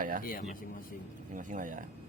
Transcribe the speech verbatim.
Ya. Iya, masing-masing. Masing-masing lah ya.